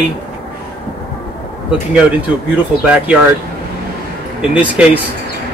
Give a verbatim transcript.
looking out into a beautiful backyard. In this case,